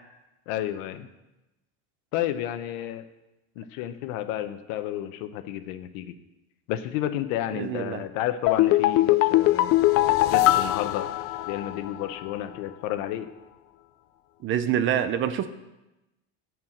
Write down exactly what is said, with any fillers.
ايوه ايوه. طيب يعني نسيبها بقى للمستقبل ونشوف هتيجي زي ما تيجي. بس سيبك انت، يعني انت بإذن الله. انت عارف طبعا ان في ماتش كلاسيكو النهارده، ريال مدريد وبرشلونه، كده تتفرج عليه. بإذن الله نبقى نشوف